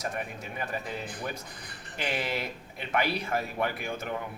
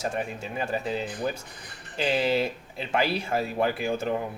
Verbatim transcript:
a través de internet, a través de webs. Eh, el país, al igual que otros